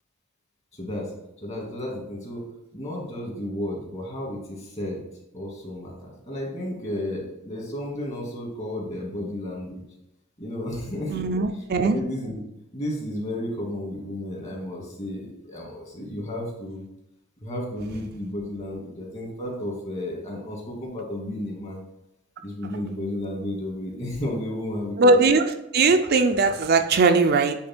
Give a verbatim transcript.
So that's so that's so that's the thing. So not just the word, but how it is said also matters. And I think uh, there's something also called uh, body language. You know, Mm, I okay. think this is this is very common with women. I must say, I must say, you have to you have to read the body language. I think part of uh, an unspoken part of being a man is reading the body language of a, of a woman, So because do you do you think that is actually right?